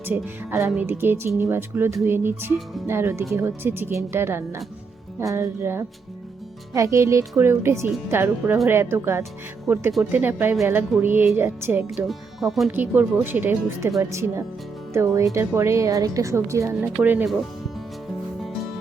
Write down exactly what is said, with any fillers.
হচ্ছে। আর আমি এদিকে চিংড়ি মাছগুলো ধুয়ে নিচ্ছি, আর ওদিকে হচ্ছে চিকেনটা রান্না। আর একেই লেট করে উঠেছি, তার উপর আবার এত কাজ করতে করতে না প্রায় বেলা গড়িয়েই যাচ্ছে একদম। কখন কি করব সেটাই বুঝতে পারছি না। তো এটার পরে আরেকটা সবজি রান্না করে নেব।